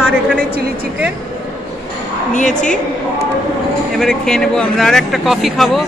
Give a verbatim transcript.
আর এখানে chilli chicken নিয়েছি, এবারে খেয়ে নেবো আমরা, আর একটা কফি খাবো।